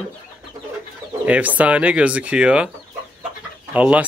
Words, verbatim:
Efsane gözüküyor. Allah